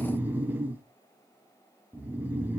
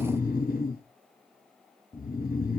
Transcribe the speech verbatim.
(no speech)